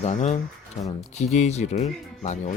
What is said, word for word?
보다는 저는 디게이지를 많이